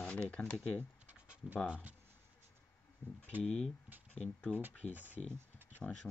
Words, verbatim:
তাহলে এখান থেকে বা ভি ইন্টু ভিসি সমান